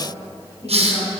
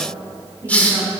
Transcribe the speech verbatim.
Good job.